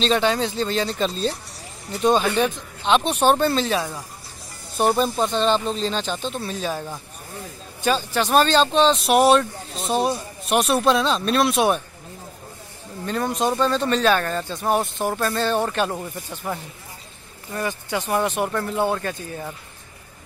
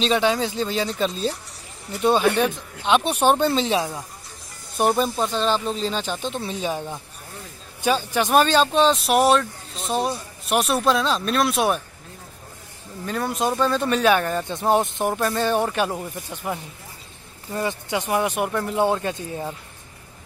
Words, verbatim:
का टाइम है इसलिए भैया ने कर लिए, नहीं तो हंड्रेड आपको सौ रुपये में मिल जाएगा। सौ रुपये में पर्स अगर आप लोग लेना चाहते हो तो मिल जाएगा। चश्मा भी आपको सौ सौ सौ से ऊपर है ना, मिनिमम सौ है, मिनिमम सौ रुपये में तो मिल जाएगा यार चश्मा। और सौ रुपये में और क्या लोगे फिर चश्मा नहीं, तुम्हें बस चश्मा का सौ रुपये मिल रहा और क्या चाहिए यार।